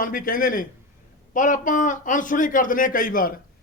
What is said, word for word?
ਵੀ ਕਹਿੰਦੇ ਨੇ, ਪਰ ਆਪਾਂ ਅਣਸੁਣੀ ਕਰ ਦਿੰਦੇ ਹਾਂ ਕਈ ਵਾਰ।